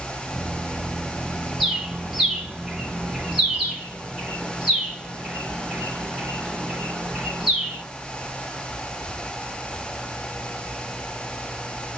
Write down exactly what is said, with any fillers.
(no speech)